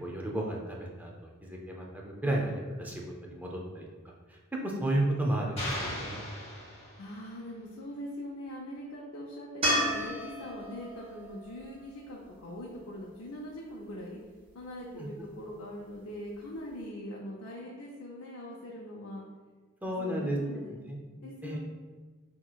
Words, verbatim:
こう夜ご飯食べた後、日付またぐくらいまでまた仕事に戻ったりとか、結構そういうこともあるんですよね。ああ、でもそうですよね。アメリカっておっしゃってたように、時差はね、多分もうじゅうにじかんとか、多いところだとじゅうななじかんぐらい離れているとうんうん。ころがあるので、かなりあの大変ですよね、合わせるのは。そうなんですそうなんでよね。ですよええ。